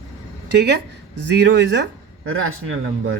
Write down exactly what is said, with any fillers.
ठीक है, zero is a rational number.